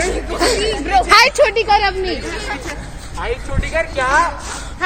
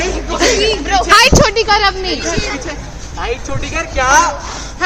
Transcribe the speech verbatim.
Height छोटी कर अपनी, हाइट छोटी कर क्या?